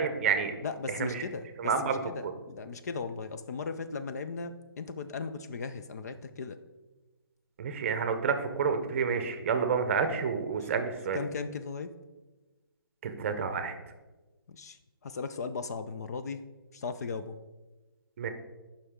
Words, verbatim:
يعني لا بس احنا مش مش كده مش بس معانا مش برضه كده الكورة. لا مش كده والله، اصل المره اللي فاتت لما لعبنا انت كنت انا ما كنتش مجهز، انا لعبتك كده. ماشي، يعني انا قلت لك في الكورة قلت لي ماشي يلا بقى ما تقعدش و- واسألني كام السؤال. كام كده طيب؟ كده تلاتة على واحد. ماشي، هسألك سؤال بقى صعب المره دي، مش هتعرف تجاوبه.